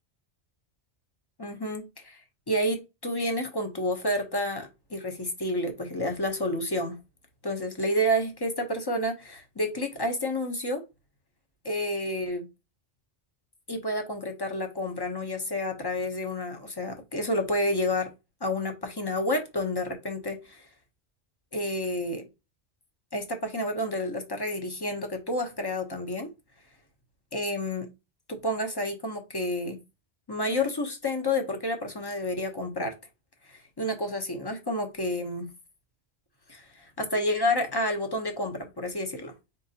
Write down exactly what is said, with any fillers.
Ujú. Y ahí tú vienes con tu oferta irresistible, pues le das la solución. Entonces, la idea es que esta persona dé clic a este anuncio eh, y pueda concretar la compra, ¿no? Ya sea a través de una, o sea, que eso lo puede llevar a una página web donde de repente, eh, a esta página web donde la está redirigiendo, que tú has creado también, em, tú pongas ahí como que mayor sustento de por qué la persona debería comprarte. Y una cosa así, ¿no? Es como que mm, hasta llegar al botón de compra, por así decirlo.